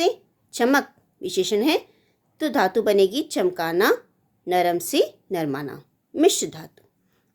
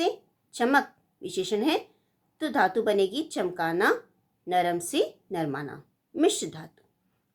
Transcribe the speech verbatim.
चमक विशेषण है तो धातु बनेगी चमकाना, नरम से नरमाना, मिश्र धातु।